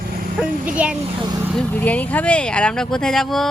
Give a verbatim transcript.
বিরিয়ানি খাবো। তুমি বিরিয়ানি খাবে? আর আমরা কোথায় যাবো?